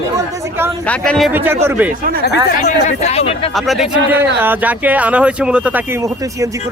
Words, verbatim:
কাকটা নিয়ে বিচার করবে। আপনারা দেখছেন যে যাকে আনা হয়েছে মূলত তাকে এই মুহূর্তে সিএনজি